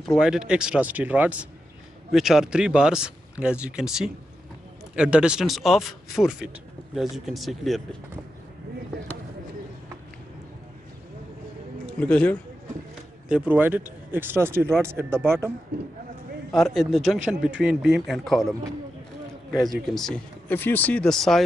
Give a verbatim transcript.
provided extra steel rods, which are three bars, as you can see, at the distance of four feet, as you can see clearly. Look at here, they provided extra steel rods at the bottom or in the junction between beam and column, as you can see. If you see the size